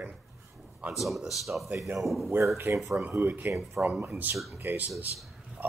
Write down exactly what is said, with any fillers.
on some of this stuff. They know where it came from, who it came from in certain cases.